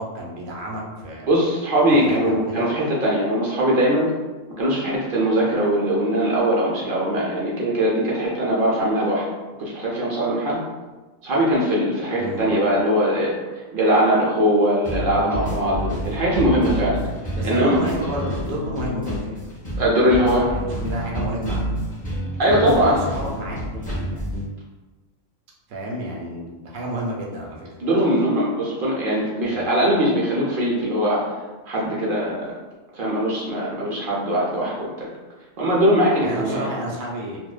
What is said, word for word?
كان بيدعمك في بص، صحابي في كانوا كانوا في حتة تانية. يعني هم صحابي دايما ما كانوش في حتة المذاكرة وال- وإن أنا الأول أو مش الأول. ما يعني كده كده دي كانت حتة أنا بعرف أعملها لوحدي، ما كنتش محتاج فيها مساعدة من حد. صحابي كان في ال- في الحاجات التانية بقى، اللي هو جدعنا، الأخوة، القعدة مع بعض، الحاجات المهمة فعلا. بس إنما دورهم انتوا برضه دوركم مهم برضه. الدور اللي هو دوركم ده حاجه مهمه. أيوه وجود طبعا. صحاب معاك فاهم يعني، ده حاجه مهمه جدا على فكره. دورهم إن هم بص كل يعني بيخ... على الأقل مش بيخلوك فريك، اللي هو حد كده فاهم، ملوش ملوش حد وقاعد لوحده وبتاع. هم دورهم معاك إنك يعني انا تبقى. بصراحه انا اصحابي